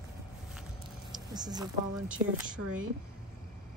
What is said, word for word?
This is a volunteer tree.